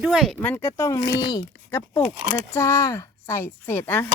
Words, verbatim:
ด้วยมันก็ต้องมีกระปุกนะจ้าใส่เศษอาห